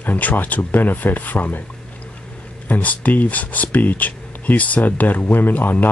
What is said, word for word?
and try to benefit from it. In Steve's speech, he said that women are not